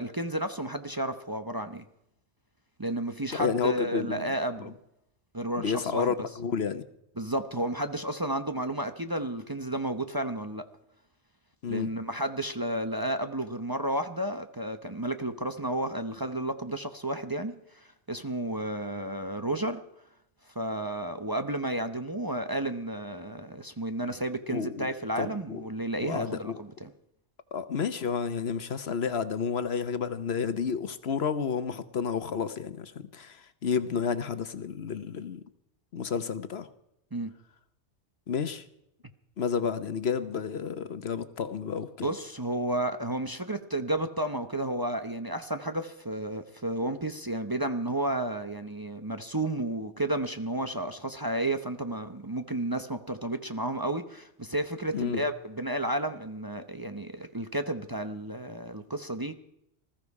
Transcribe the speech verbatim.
الكنز نفسه محدش يعرف هو عبارة عن ايه، لان مفيش حد يعني هو بي- بي- لقاه قبله غير هو بيسعى الشخص ورا واحد بس. المجهول يعني. بالظبط، هو محدش اصلا عنده معلومة اكيدة الكنز ده موجود فعلا ولا لا، لان امم. محدش لا- لقاه قبله غير مرة واحدة. ك- كان ملك القراصنة هو اللي خد اللقب ده، شخص واحد يعني اسمه آه، روجر. ف وقبل ما يعدموه آه، قال ان آه، اسمه إيه، ان انا سايب الكنز بتاعي في طب العالم، و- واللي يلاقيه هياخد وأعد... اللقب و... بتاعه. آه، ماشي. اه يعني مش هسأل ليه أقدموه ولا أي حاجة بقى، لأن هي دي أسطورة وهم حاطينها وخلاص يعني، عشان يبنوا يعني حدث لل... لل- للمسلسل بتاعهم. مم. ماشي. ماذا بعد يعني؟ جاب جاب الطقم بقى وكده. بص، هو هو مش فكرة جاب الطقم او كده، هو يعني احسن حاجة في في ون بيس يعني، بعيد عن ان هو يعني مرسوم وكده، مش ان هو ش- اشخاص حقيقية، فانت ما ممكن الناس ما بترتبطش معاهم قوي. بس هي فكرة اللي هي امم. بناء العالم، ان يعني الكاتب بتاع ال- القصة دي